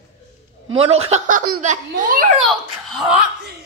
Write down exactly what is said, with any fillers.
Mortal Kombat. Mortal Kombat.